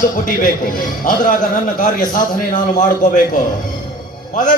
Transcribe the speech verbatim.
ಪುಟಿಬೇಕು. ಅದ್ರಾಗ ನನ್ನ ಕಾರ್ಯ ಸಾಧನೆ ನಾನು ಮಾಡ್ಕೋಬೇಕು.